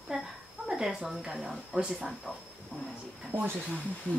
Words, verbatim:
で、またそのみかんのお医者さんと同じ感じ。お医者さん。うん。